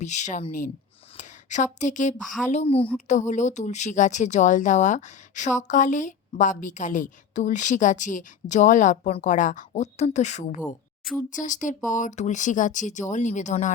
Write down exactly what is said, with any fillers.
বিশ্রাম নিন। সবথেকে ভালো মুহূর্ত হলো তুলসী গাছে জল দেওয়া। সকালে বা বিকালে তুলসী গাছে জল অর্পণ করা অত্যন্ত শুভ। সূর্যাস্তের পর তুলসী গাছে জল নিবেদন